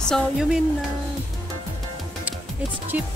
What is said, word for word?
So you mean uh, it's cheap